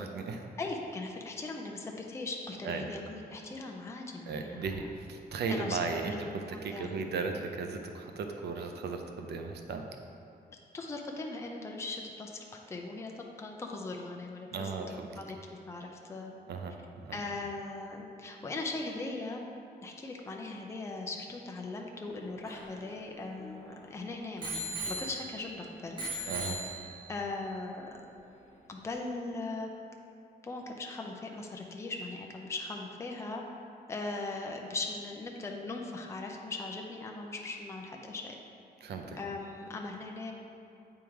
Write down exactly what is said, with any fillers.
أي كان في الاحترام أنا ما سبيتهاش، قُلت لها إذا أي، كنت الاحترام عادي أي ما باهي. أنا تخيّل معايا أنت بصراحة قُلت هكاكا وهي دارت لك هزتك وحطتك ورحت خزرت قدام، واش تعمل؟ تخزر قدامها أنا ما توليش تشد بلاصتي القدام وهي تبقى تخزر معناها ولا تهز آه وتهبط فهمتك. عليك كيف عرفت؟ أها، أها. آآ وأنا الشي هذايا نحكي لك معناها هذايا surtout تعلمته إنه الرحمة ذا آآ هنا هنايا معناها، ما كنتش هاكا جملة قبل. أها. آآ قبل bon كان باش نخمم فيها ما صارتليش معناها كان باش نخمم فيها آآ باش ن نبدأ ننفخ عرفت مش عاجبني أما مش باش نعمل حتى شيء. فهمتك. آمم أما هنا هنا